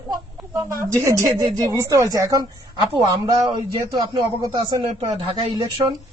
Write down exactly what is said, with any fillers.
জি জি জি জি বুঝতে পারছি। এখন আপু আমরা ওই যেহেতু আপনি অবগত আছেন ঢাকা ইলেকশন